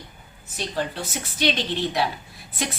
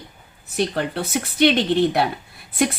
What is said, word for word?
is equal to sixty degree ഇതാണ്.